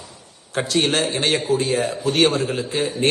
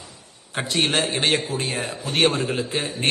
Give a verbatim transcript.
கட்சியில இணையக்கூடிய புதியவர்களுக்கு